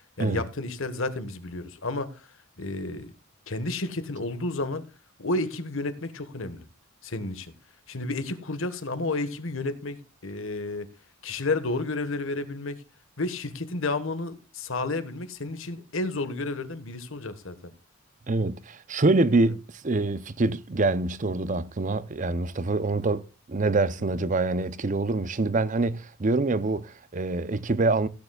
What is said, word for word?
Yani Evet. yaptığın işleri zaten biz biliyoruz. Ama e, kendi şirketin olduğu zaman o ekibi yönetmek çok önemli senin için. Şimdi bir ekip kuracaksın ama o ekibi yönetmek, e, kişilere doğru görevleri verebilmek ve şirketin devamlılığını sağlayabilmek senin için en zorlu görevlerden birisi olacak zaten. Evet. Şöyle bir e, fikir gelmişti orada da aklıma. Yani Mustafa, onu da ne dersin acaba, yani etkili olur mu? Şimdi ben hani diyorum ya, bu e, ekibe al-